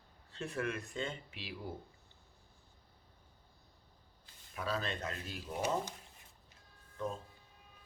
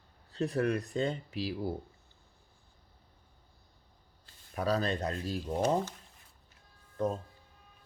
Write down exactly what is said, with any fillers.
스슬새 비우 바람에 달리고 또